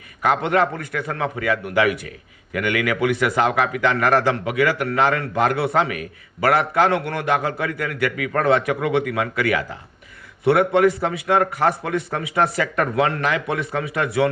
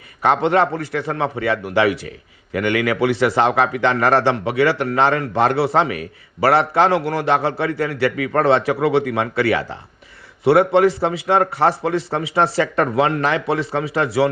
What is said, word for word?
Kapodra police સ્ટેશનમાં ફરિયાદ નોંધાવી છે, જેને લઈને પોલીસે સાવકા પિતા નરાધમ ભગીરથ નારાયણ ભાર્ગવ સામે બળાત્કારનો ગુનો દાખલ કરી તેને ઝડપી પડવા ચક્રો ગતિમાન કર્યા હતા. સુરત પોલીસ કમિશનર, ખાસ પોલીસ કમિશનર સેક્ટર વન, નાયબ પોલીસ કમિશનર ઝોન